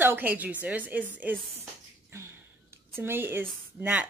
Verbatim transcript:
the OK Juicers is, is to me, is not